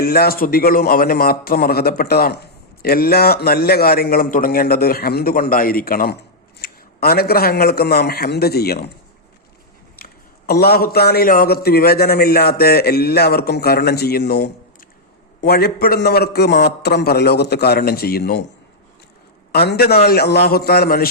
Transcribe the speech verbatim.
എല്ലാ സ്തുതികളും അവന് മാത്രം അർഹതപ്പെട്ടതാണ്. എല്ലാ നല്ല കാര്യങ്ങളും തുടങ്ങേണ്ടത് ഹംദ് കൊണ്ടായിരിക്കണം. അനുഗ്രഹങ്ങൾക്ക് നാം ഹംദ് ചെയ്യണം. അല്ലാഹു തആല ഈ ലോകത്ത് വിവേചനമില്ലാത്ത എല്ലാവർക്കും കാരുണ്യം ചെയ്യുന്നു. വഴിപ്പെടുന്നവർക്ക് മാത്രം പരലോകത്ത് കാരുണ്യം ചെയ്യുന്നു. അന്ത്യനാളിൽ അല്ലാഹു തആല മനുഷ്യ